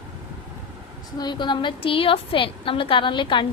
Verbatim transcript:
so നോക്കിക്കോ, നമ്മുടെ T of N നമ്മൾ കറന്റ്